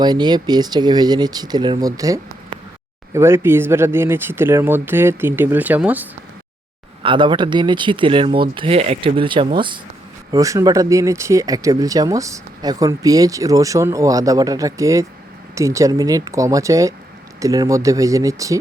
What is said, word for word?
সময় নিয়ে পেঁয়াজটাকে ভেজে নিচ্ছি তেলের মধ্যে। এবারে পেঁয়াজ বাটা দিয়ে নিচ্ছি তেলের মধ্যে তিন টেবিল চামচ, আদা বাটা দিয়ে নিচ্ছি তেলের মধ্যে এক টেবিল চামচ, রসুন বাটা দিয়ে নিচ্ছি এক টেবিল চামচ। এখন পেঁয়াজ, রসুন ও আদা বাটাটাকে তিন চার মিনিট কম আঁচে তেলের মধ্যে ভেজে নিচ্ছি।